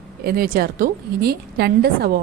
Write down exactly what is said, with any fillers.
എന്നിവ ചേർത്തു. ഇനി രണ്ട് സവോള